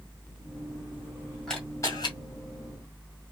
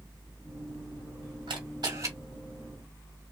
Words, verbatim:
(no speech)